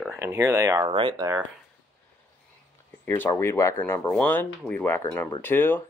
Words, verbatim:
And here they are right there. Here's our weed whacker number one, weed whacker number two.